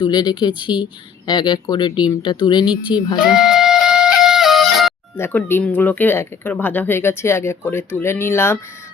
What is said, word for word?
তুলে রেখেছি। এক এক করে ডিমটা তুলে নিচ্ছি ভাজা। দেখো ডিমগুলোকে এক এক করে ভাজা হয়ে গেছে, এক এক করে তুলে নিলাম।